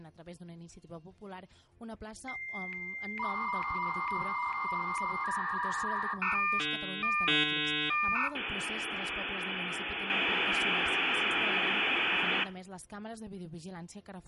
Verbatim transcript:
a través d'una iniciativa popular una plaça um, en nom del primer d'octubre, i també hem sabut que s'enfruita sobre el documental Dos Catalunyes de Netflix. A banda del procés, tres pobles del municipi tenen plaques solars i s'instal·laran a final de mes les càmeres de videovigilància que